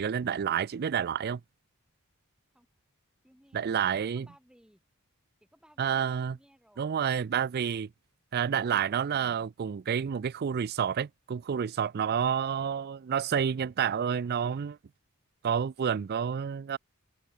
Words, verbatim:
lên Đại Lải, chị biết Đại Lải không? Không, chưa nghe. Đại Chỉ có Lải. Ba Vì, chỉ có Ba Vì là chị À, nghe rồi. đúng rồi, Ba Vì. À, Đại Lải nó là cùng cái một cái khu resort ấy, cũng khu resort nó nó xây nhân tạo ơi, nó có vườn, có